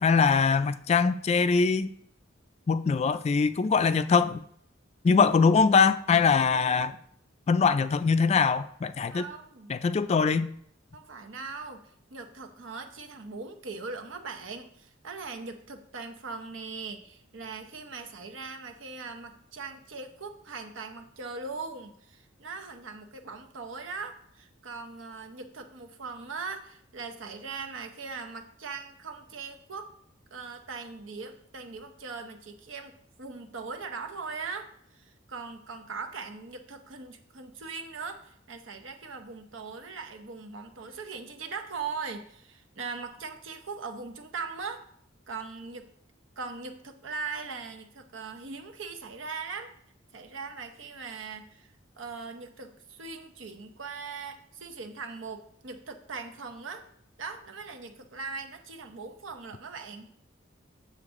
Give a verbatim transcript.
hay là mặt trăng che đi một nửa thì cũng gọi là nhật thực. Như vậy có đúng không ta, hay là phân loại nhật thực như thế nào, bạn giải thích Không, giải thích giúp tôi đi. không phải đâu. Nhật thực hả? Chia thành bốn kiểu lận á bạn. Đó là nhật thực toàn phần nè, là khi mà xảy ra mà khi à, mặt trăng che khuất hoàn toàn mặt trời luôn, nó hình thành một cái bóng tối đó. Còn à, nhật thực một phần á là xảy ra mà khi là mặt trăng không che khuất ờ, toàn điểm toàn điểm mặt trời, mà chỉ che một vùng tối nào đó thôi á. Còn còn có cả nhật thực hình hình xuyên nữa, là xảy ra khi mà vùng tối với lại vùng bóng tối xuất hiện trên trái đất thôi, là mặt trăng che khuất ở vùng trung tâm á. Còn nhật còn nhật thực lai là nhật thực ờ, hiếm khi xảy ra lắm, xảy ra mà khi mà ờ, nhật thực xuyên chuyển qua xuyên chuyển thành một nhật thực toàn phần á. Đó, nó mới là nhật thực lai, nó chia thành bốn phần lận các bạn.